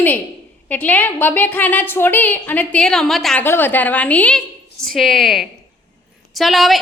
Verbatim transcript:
નહીં, એટલે બબે ખાના છોડી અને તે રમત આગળ વધારવાની છે. ચલો હવે